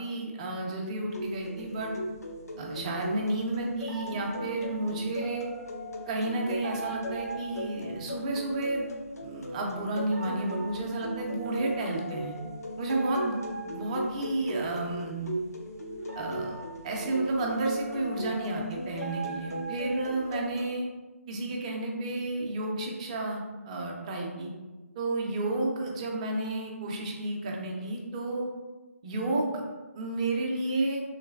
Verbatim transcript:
काफ़ी अ, जल्दी उठ के गई थी, बट अ, शायद मैं नींद में थी या फिर मुझे कहीं न कहीं ऐसा लगता है कि सुबह-सुबह अब बुरा नहीं मानिए बट मुझे ऐसा लगता है बूढ़े टहलते हैं। मुझे बहुत बहुत ही अम, अ, ऐसे मतलब अंदर से कोई ऊर्जा नहीं आती टहलने के लिए। फिर मैंने किसी के कहने पे योग शिक्षा अ, ट्राई की। तो योग जब मैंने कोशिश की करने की, तो योग मेरे लिए